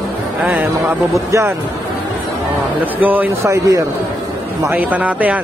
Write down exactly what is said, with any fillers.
Eh, mga abubot dyan. Uh, let's go inside here. Makita natin yan.